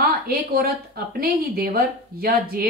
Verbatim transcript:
हाँ, एक औरत अपने ही देवर या जेठ